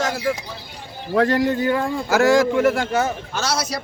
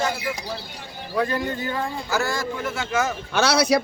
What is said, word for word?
वजनली जीवा अरे तुला सांगा अरे असा शेप